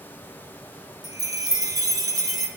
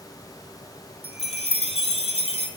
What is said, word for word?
(no speech)